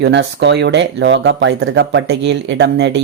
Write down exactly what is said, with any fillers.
യുനെസ്കോയുടെ ലോക പൈതൃക പട്ടികയിൽ ഇടം നേടി.